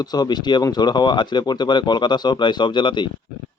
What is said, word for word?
সহ বৃষ্টি এবং ঝোড়ো হাওয়া আছড়ে পড়তে পারে কলকাতা সহ প্রায় সব জেলাতেই।